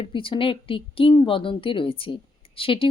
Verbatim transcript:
পিছনে একটি কিংবদন্তি রয়েছে, সেটি